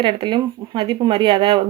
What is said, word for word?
இடத்துலையும் மதிப்பு மரியாதை